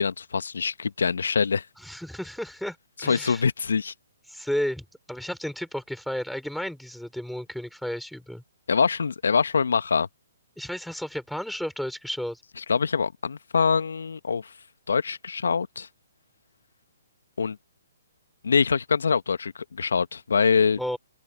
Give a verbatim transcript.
anzufassen. Ich gebe dir eine Schelle. Das war so witzig. Safe. Aber ich habe den Typ auch gefeiert. Allgemein, dieser Dämonenkönig feiere ich übel. Er war schon, er war schon ein Macher. Ich weiß, hast du auf Japanisch oder auf Deutsch geschaut? Ich glaube, ich habe am Anfang auf Deutsch geschaut. Und nee, ich glaube, ich habe die ganze Zeit auf Deutsch geschaut, weil oh.